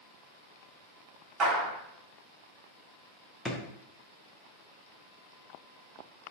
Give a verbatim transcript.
(no speech)